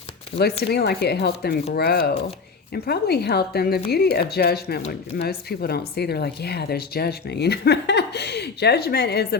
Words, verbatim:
It looks to me like it helped them grow and probably helped them. The beauty of judgment, when most people don't see, they're like, yeah, there's judgment. You know, judgment is a